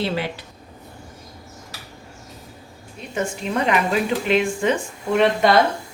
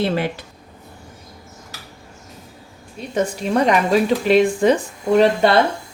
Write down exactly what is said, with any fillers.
mat. The steamer, I am going to place this urad dal